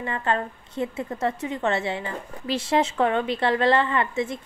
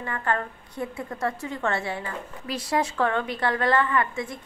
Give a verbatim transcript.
না, কারোর ক্ষেত থেকে তো আর চুরি করা যায় না। বিশ্বাস করো বিকালবেলা হাঁটতে যে